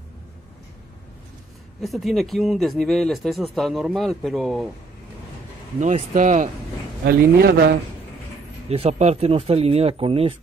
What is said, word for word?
Este tiene aquí un desnivel, hasta eso está normal, pero no está alineada, esa parte no está alineada con esto.